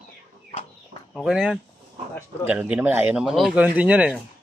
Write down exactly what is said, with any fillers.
Okay na yan. Ganun din naman, ayaw naman. Oo, eh. Ganun din yan eh.